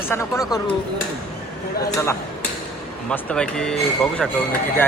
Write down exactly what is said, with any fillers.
असं नको ना करू. चला मस्तपैकी बघू शकतो मी किती